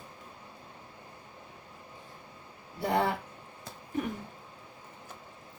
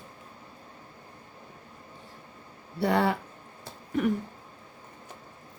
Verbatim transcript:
The